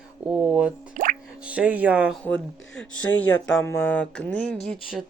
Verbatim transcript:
От. Ще я, ход... Ще я там книги читав.